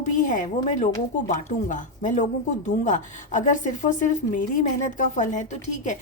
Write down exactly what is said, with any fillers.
भी है वो मैं लोगों को बांटूंगा, मैं लोगों को दूंगा। अगर सिर्फ और सिर्फ मेरी मेहनत का फल है तो ठीक है,